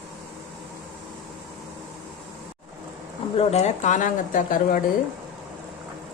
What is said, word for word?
நம்மளோட கானாங்கத்தை கருவாடு